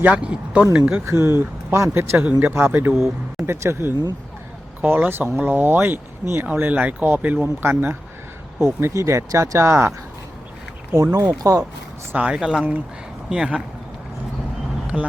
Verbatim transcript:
ยักษ์อีกต้นหนึ่งก็คือบ้านเพชรหึงเดี๋ยวพาไปดูบ้านเพชรหึงกอละสองร้อยนี่เอาหลายๆกอไปรวมกันนะปลูกในที่แดดจ้าๆโอโน่ก็สายกำลังเนี่ยฮะกำลัง